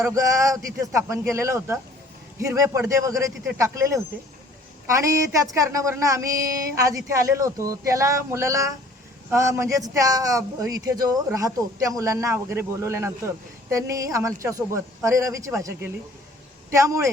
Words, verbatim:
तिथे स्थापन केलेलं होतं, हिरवे पडदे वगैरे तिथे टाकलेले होते आणि त्याच कारणावरनं आम्ही आज इथे आलेलो होतो. त्याला मुलाला म्हणजेच त्या इथे जो राहतो त्या मुलांना वगैरे बोलवल्यानंतर त्यांनी आमच्यासोबत अरेरावीची भाषा केली. त्यामुळे